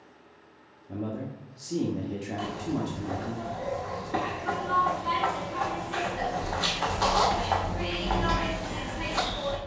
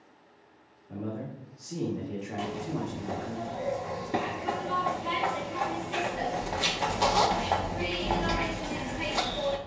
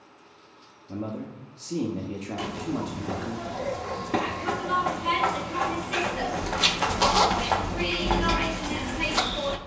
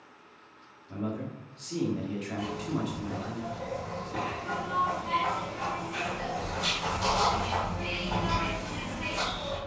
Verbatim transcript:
My mother, seeing that he attracted too much attention,